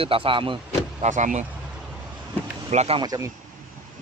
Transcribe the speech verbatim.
tak sama, tak sama. Belakang macam ni.